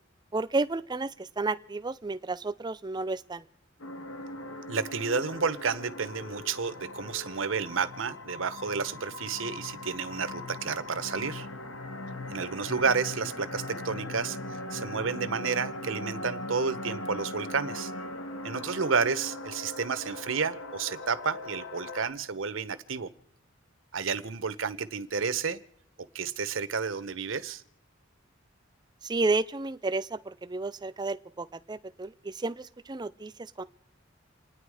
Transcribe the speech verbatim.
¿Por qué hay volcanes que están activos mientras otros no lo están? La actividad de un volcán depende mucho de cómo se mueve el magma debajo de la superficie y si tiene una ruta clara para salir. En algunos lugares, las placas tectónicas se mueven de manera que alimentan todo el tiempo a los volcanes. En otros lugares, el sistema se enfría o se tapa y el volcán se vuelve inactivo. ¿Hay algún volcán que te interese o que esté cerca de donde vives? Sí, de hecho me interesa porque vivo cerca del Popocatépetl y siempre escucho noticias cuando